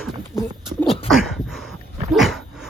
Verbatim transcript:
(no speech)